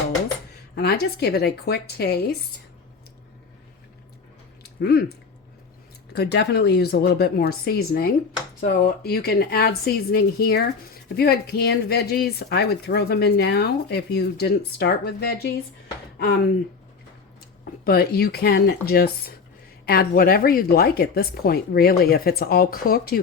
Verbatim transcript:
vegetables. And I just give it a quick taste. Mmm. Could definitely use a little bit more seasoning. So you can add seasoning here. If you had canned veggies, I would throw them in now if you didn't start with veggies. Um, but you can just add whatever you'd like at this point, really. If it's all cooked, you